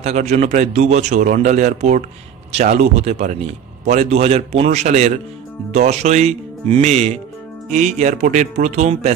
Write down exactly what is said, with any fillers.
থাকার জন্য প্রায় দু বছর রন্ডাল এয়ারপোর্ট চালু হতে পারেনি। পরে দু হাজার পনেরো সালের দশই মে এই এয়ারপোর্টের প্রথম